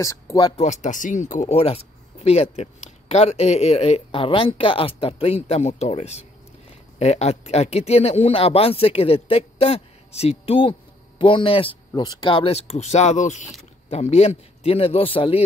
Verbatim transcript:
cuatro hasta cinco horas. Fíjate, car, eh, eh, eh, arranca hasta treinta motores. Eh, aquí tiene un avance que detecta si tú pones los cables cruzados. También tiene dos salidas.